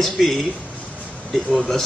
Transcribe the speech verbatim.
S P di August